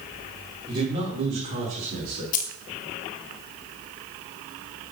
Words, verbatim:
He did not lose consciousness.